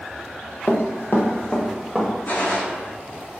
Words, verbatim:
(no speech)